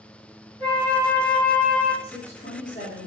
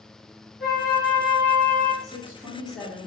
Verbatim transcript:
six twenty-seven